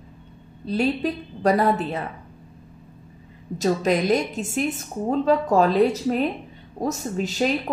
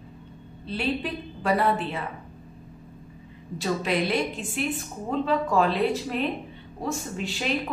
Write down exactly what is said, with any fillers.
लिपिक बना दिया। जो पहले किसी स्कूल व कॉलेज में उस विषय को